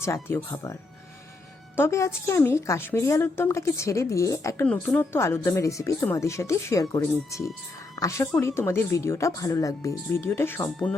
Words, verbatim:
জাতীয় খাবার। তবে আজকে আমি কাশ্মীরি আলুর দমটাকে ছেড়ে দিয়ে একটা নতুনত্ব আলুর দমের রেসিপি তোমাদের সাথে শেয়ার করে নিচ্ছি। আশা করি তোমাদের ভিডিওটা ভালো লাগবে। ভিডিওটা সম্পূর্ণ